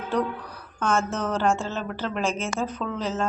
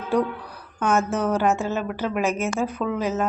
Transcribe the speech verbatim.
ಅದು ರಾತ್ರಿ ಎಲ್ಲ ಬಿಟ್ಟರೆ ಬೆಳಗ್ಗೆ ಎದ್ದರೆ ಫುಲ್ ಎಲ್ಲ